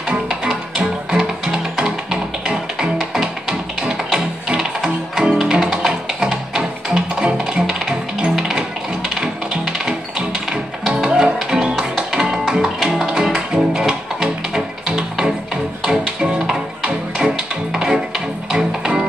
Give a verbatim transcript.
(no speech)